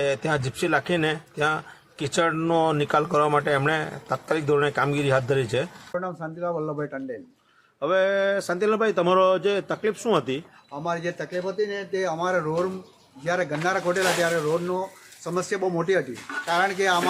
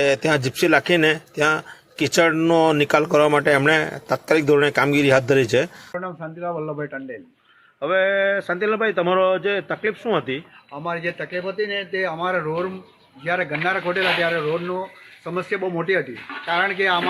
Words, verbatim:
ત્યાં જીપ્સી રાખીને ત્યાં કીચડનો નિકાલ કરવા માટે એમણે તાત્કાલિક ધોરણે કામગીરી હાથ ધરી છે. મારું નામ શાંતિલાલ વલ્લભભાઈ ટંડેલ. હવે શાંતિલાલભાઈ, તમારો જે તકલીફ શું હતી? અમારી જે તકલીફ હતી ને તે અમારે રોડ જ્યારે ગન્નારા ખોટેલા ત્યારે રોડનો સમસ્યા બહુ મોટી હતી, કારણ કે આમાં